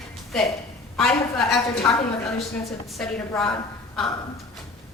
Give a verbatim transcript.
that I have, uh, after talking with other students who have studied abroad, um,